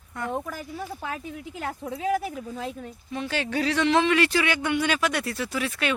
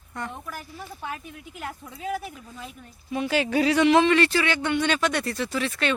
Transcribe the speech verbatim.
उकडायची मग पार्टी बिर्टी केली आज थोडं वेळ काहीतरी बनवायचं नाही. मग काय घरी जाऊन मम्मीला विचारू एकदम जुन्या पद्धतीचं तुरीच काही